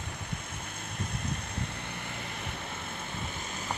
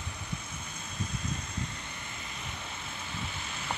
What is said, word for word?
(no speech)